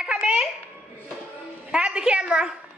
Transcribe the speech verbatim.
Come in. Have the camera.